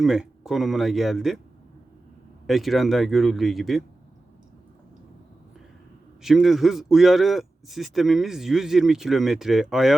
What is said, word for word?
konumuna geldi. Ekranda görüldüğü gibi. Şimdi hız uyarı sistemimiz yüz yirmi kilometre ayar.